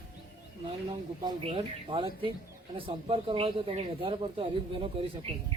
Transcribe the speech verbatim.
મારું નામ ગોપાલ ગોર પાલકથી, અને સંપર્ક કરવો હોય તો તમે વધારે પડતો હરીશભાઈનો કરી શકો છો.